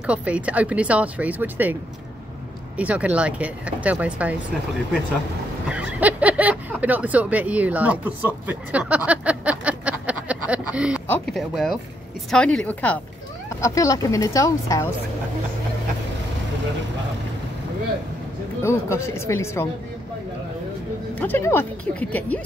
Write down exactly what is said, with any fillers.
coffee to open his arteries. What do you think? He's not going to like it. I can tell by his face. It's definitely bitter. But not the sort of bitter you like. Not the sort of bitter. I'll give it a whirl. It's a tiny little cup. I feel like I'm in a doll's house. Oh gosh, it's really strong. I don't know, I think you could get used